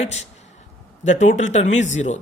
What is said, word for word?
The total term is zero.